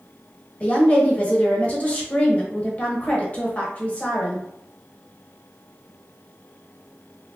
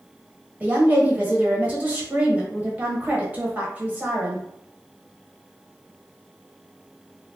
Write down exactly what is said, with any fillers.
A young lady visitor emitted a scream that would have done credit to a factory siren.